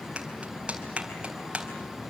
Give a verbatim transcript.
(no speech)